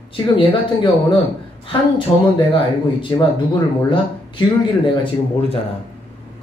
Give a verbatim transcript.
지금 얘 같은 경우는 한 점은 내가 알고 있지만 누구를 몰라? 기울기를 내가 지금 모르잖아.